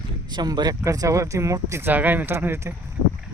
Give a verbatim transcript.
शंभर एकरच्या वरती मोठी जागा आहे मित्रांनो इथे.